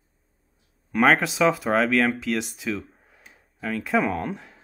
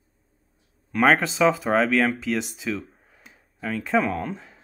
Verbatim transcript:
Microsoft or I B M P S two? I mean, come on.